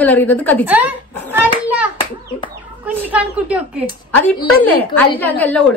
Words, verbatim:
അറിയുന്നത് കത്തിച്ചു അല്ല കുഞ്ഞിക്കാൺകുട്ടിയൊക്കെ അതിപ്പല്ലേ അല്ല എല്ലാം